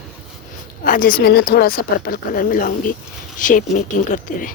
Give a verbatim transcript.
आज इसमें ना थोड़ा सा पर्पल कलर मिलाऊंगी शेप मेकिंग करते हुए।